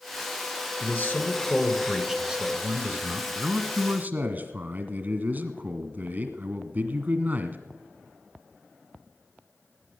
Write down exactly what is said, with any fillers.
It is so full of riches that one does not. Now if you are satisfied that it is a cold day, I will bid you good night.